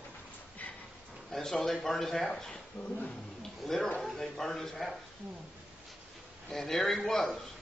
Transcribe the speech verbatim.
And so they burned his house. Literally, they burned his house. And there he was.